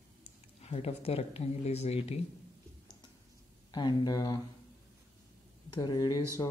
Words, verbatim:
height of the rectangle is eighty, and uh, the radius of